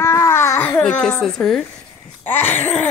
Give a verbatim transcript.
The kisses hurt?